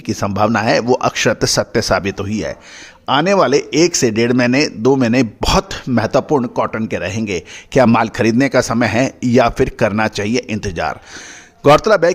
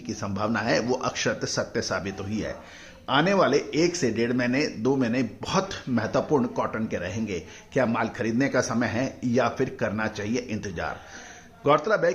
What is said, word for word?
की संभावना है वो अक्षरतः सत्य साबित हुई है। आने वाले एक से डेढ़ महीने दो महीने बहुत महत्वपूर्ण कॉटन के रहेंगे। क्या माल खरीदने का समय है या फिर करना चाहिए इंतजार? गौरतलब है